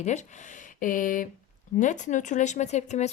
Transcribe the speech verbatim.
gelir. E, net nötrleşme tepkimesi